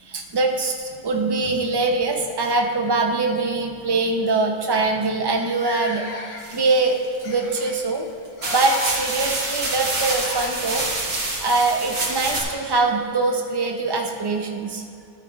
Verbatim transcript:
That would be hilarious. I had probably be playing the triangle and you had be a virtuoso. But seriously, that's the fun though. Uh, it's nice to have those creative aspirations.